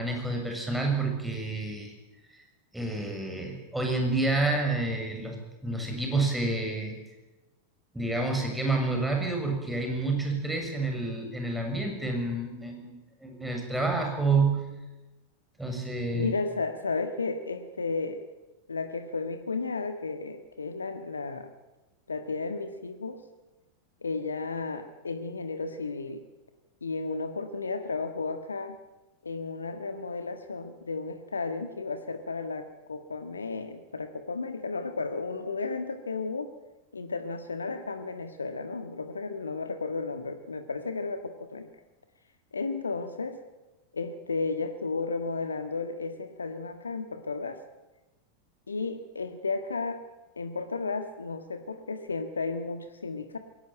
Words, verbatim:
manejo de personal porque eh, hoy en día eh, los, los equipos se, digamos, se queman muy rápido porque hay mucho estrés en el, en el ambiente, en, en, en el trabajo. Entonces... Mira, sabes que este, la que fue mi cuñada, que, que es la, la, la tía de mis hijos, ella es ingeniero civil y en una oportunidad trabajó acá en una remodelación de un estadio que iba a ser para la Copa, Amé- para Copa América, no recuerdo, un, un evento que hubo internacional acá en Venezuela, ¿no? Creo que no me recuerdo el nombre, me parece que era la Copa América. Entonces, este, ella estuvo remodelando ese estadio acá en Puerto Ordaz. Y este acá en Puerto Ordaz, no sé por qué siempre hay muchos sindicatos.